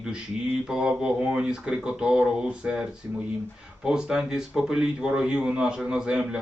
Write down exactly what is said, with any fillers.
душі, пала вогонь, іскри которого у серці моїм. Повстаньте, спопеліть ворогів наших на землях.